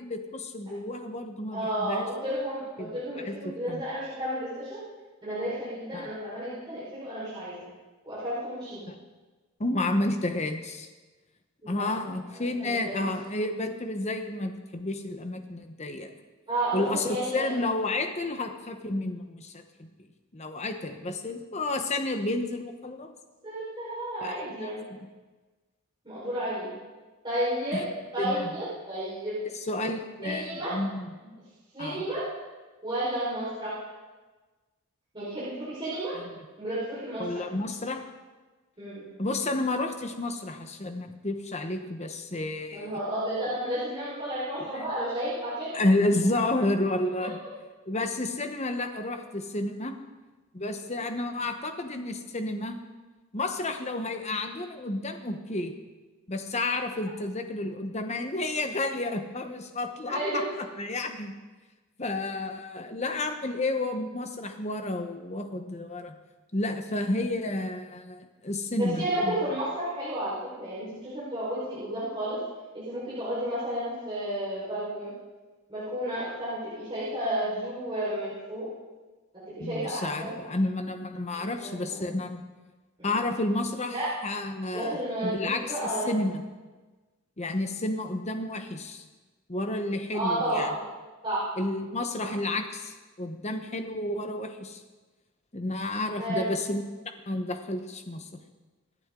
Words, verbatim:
اللي تخش جواها برضه ما اه بيحبهاش. قلت لهم قلت لهم بيبقى عايز اقفلوا الجهاز ده، يفهم. انا مش هكمل السيشن، انا دايخه جدا، انا تعبانه جدا، اقفلوا انا مش عايزه، وقفلته ومشيت. وما عملتهاش. اه في نا- اه يبقى انت ازاي ما بتحبيش الاماكن الضيقه. اه والاسانسير يعني لو عطل هتخافي منه، مش هتحبيه لو عطل، بس هو ثانيه بينزل وخلاص. عادي يعني، مقدور عليه. طيب طيب طيب، السؤال سينما المهم. اه سينما ولا المسرح؟ يعني تحبي تروحي سينما ولا تروحي ولا مسرح؟ مسرح. مم. بص انا ما روحتش مسرح عشان ما اكذبش عليك، بس يا نهار ابيض، ده احنا لازم نعمل طلع مسرح بقى ولا ينفع كده؟ الظاهر والله. بس السينما لا، رحت السينما. بس انا اعتقد ان السينما، مسرح لو هيقعدوني قدام اوكي، بس اعرف التذاكر اللي قدام مع ان هي غاليه مش هطلع ايوه. يعني. فلا اعمل ايه ومسرح ورا واخد ورا. لا فهي بس في السينما. اماكن في المسرح حلوه على فكره، يعني انت مش لازم تقعدي قدام خالص، انت ممكن تقعدي مثلا في بلكونه، بلكونه فهتبقي شايفه فيو من فوق، هتبقي شايفه مش احسن. عارفه انا، ما انا ما ما اعرفش، بس انا مم. اعرف لا، المسرح آه، لازم نتفق بالعكس على السينما. يعني السينما قدام وحش، ورا اللي اه حلو طبعا، يعني. صح. المسرح العكس، قدام حلو وورا وحش. انا اعرف ده، بس المسرح ما دخلتش مسرح.